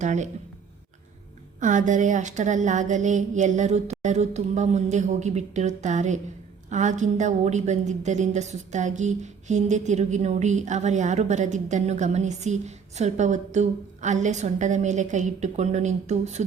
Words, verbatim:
ತಾಳೆ. ಆದರೆ ಅಷ್ಟರಲ್ಲಾಗಲೇ ಎಲ್ಲರೂ ಎಲ್ಲರೂ ತುಂಬ ಮುಂದೆ ಹೋಗಿ ಬಿಟ್ಟಿರುತ್ತಾರೆ. ಆಗಿಂದ ಓಡಿ ಬಂದಿದ್ದರಿಂದ ಸುಸ್ತಾಗಿ ಹಿಂದೆ ತಿರುಗಿ ನೋಡಿ ಅವರ್ಯಾರೂ ಬರದಿದ್ದನ್ನು ಗಮನಿಸಿ ಸ್ವಲ್ಪ ಹೊತ್ತು ಅಲ್ಲೇ ಸೊಂಟದ ಮೇಲೆ ಕೈ ಇಟ್ಟುಕೊಂಡು ನಿಂತು